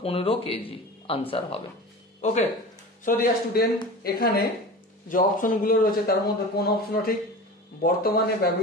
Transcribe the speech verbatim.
পনেরো KG answer হবে। ওকে, so dear student, এখানে যে অপশনগুলো রয়েছে তার মধ্যে কোন অপশনটা ঠিক? বর্তমানে ব্যবহৃত